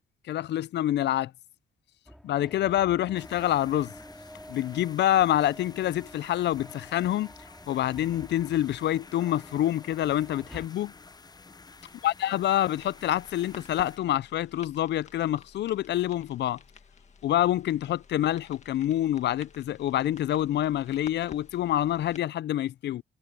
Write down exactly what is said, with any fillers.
كده خلصنا من العدس. بعد كده بقى بنروح نشتغل على الرز. بتجيب بقى معلقتين كده زيت في الحله وبتسخنهم، وبعدين تنزل بشويه توم مفروم كده لو انت بتحبه. وبعدها بقى بتحط العدس اللي انت سلقته مع شويه رز ابيض كده مغسول وبتقلبهم في بعض. وبقى ممكن تحط ملح وكمون، وبعدين تز... وبعدين تزود ميه مغليه وتسيبهم على نار هاديه لحد ما يستووا.